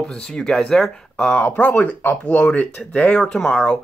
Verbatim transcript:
Hope to see you guys there. Uh, I'll probably upload it today or tomorrow.